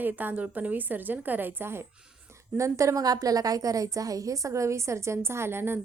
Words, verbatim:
हे तांदूळ पण विसर्जन करायचं आहे. नंतर मग आपल्याला काय करायचं आहे, हे सगळं विसर्जन झाल्यानंतर